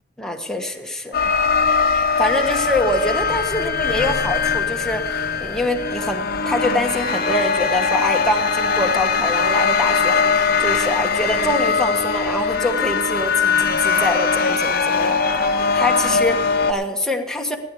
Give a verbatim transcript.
那确实是。反正就是我觉得，但是那个也有好处，就是因为你很，他就担心很多人觉得说，哎，刚经过高考，然后来了大学，就是哎觉得终于放松了，然后就可以自由自自自在的怎么怎么怎么样。他其实，嗯、呃，虽然他虽然。